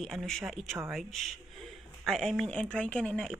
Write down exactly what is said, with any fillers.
ano siya i-charge. I, I mean, and trying kanina